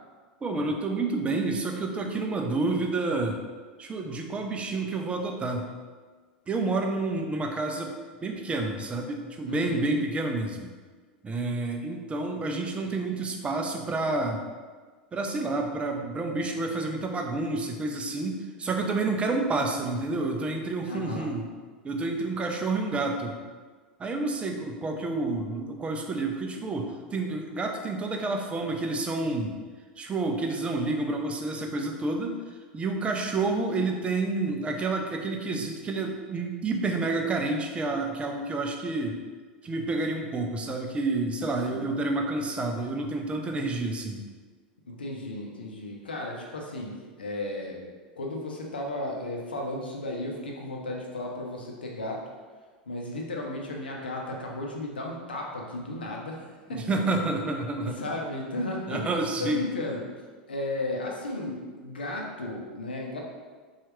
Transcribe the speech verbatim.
Pô, mano, eu tô muito bem, só que eu tô aqui numa dúvida, tipo, de qual bichinho que eu vou adotar. Eu moro num- numa casa bem pequena, sabe? Tipo, bem, bem pequena mesmo. É, então, a gente não tem muito espaço para, para, sei lá, para para um bicho que vai fazer muita bagunça e coisa assim. Só que eu também não quero um pássaro, entendeu? Eu tô entre um, Aham. eu tô entre um cachorro e um gato. Aí eu não sei qual que eu, qual eu escolhi, porque, tipo, tem, gato tem toda aquela fama que eles são, tipo, que eles não ligam pra você, essa coisa toda, e o cachorro, ele tem aquela, aquele quesito que ele é hiper mega carente, que é, a- que é algo que eu acho que, que me pegaria um pouco, sabe? Que, sei lá, eu, eu daria uma cansada, eu não tenho tanta energia assim. Entendi, entendi. Cara, tipo assim, é, quando você tava é, falando isso daí, eu fiquei com vontade de falar pra você ter gato, mas literalmente a minha gata acabou de me dar um tapa aqui do nada, sabe? Então, Ah, então sim. cara, é, assim, gato, né?